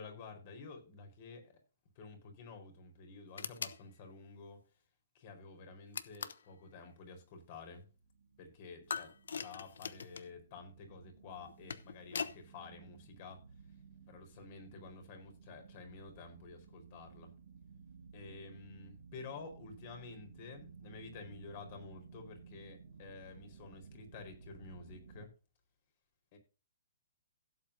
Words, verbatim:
Allora, guarda, io da che per un pochino ho avuto un periodo anche abbastanza lungo che avevo veramente poco tempo di ascoltare, perché cioè, tra fare tante cose qua e magari anche fare musica, paradossalmente quando fai musica cioè, c'hai meno tempo di ascoltarla. Ehm, però ultimamente la mia vita è migliorata molto perché eh, mi sono iscritta a Rate Your Music